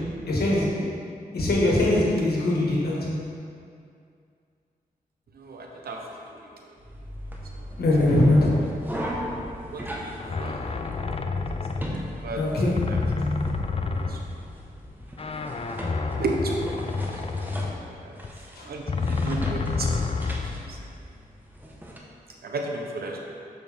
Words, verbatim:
You said you said you're saying it's, it's good you did not. No, I thought I was No, no, no, no. What the Okay. I better be for that.